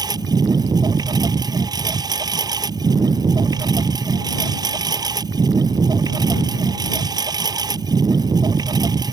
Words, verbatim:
(no speech)